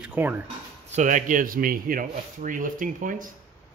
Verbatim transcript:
corner. So that gives me, you know, a three lifting points.